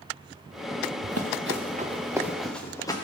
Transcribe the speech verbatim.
(no speech)